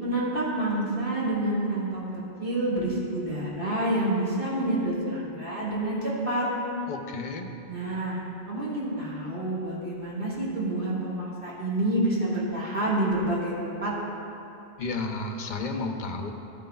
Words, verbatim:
Menangkap mangsa dengan kantong kecil berisi udara yang bisa menyedot serangga dengan cepat. Oke. Nah, kamu ingin tahu bagaimana sih tumbuhan pemangsa ini bisa bertahan di berbagai tempat? Ya, saya mau tahu.